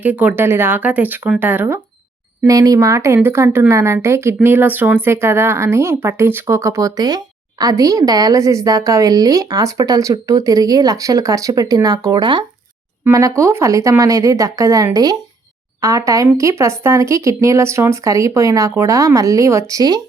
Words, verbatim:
గొడ్డలి దాకా తెచ్చుకుంటారు. నేను ఈ మాట ఎందుకు అంటున్నానంటే కిడ్నీలో స్టోన్సే కదా అని పట్టించుకోకపోతే అది డయాలసిస్ దాకా వెళ్ళి హాస్పిటల్ చుట్టూ తిరిగి లక్షలు ఖర్చు పెట్టినా కూడా మనకు ఫలితం అనేది దక్కదండి. ఆ టైంకి ప్రస్తుతానికి కిడ్నీలో స్టోన్స్ కరిగిపోయినా కూడా మళ్ళీ వచ్చి